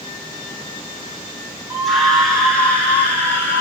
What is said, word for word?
(no speech)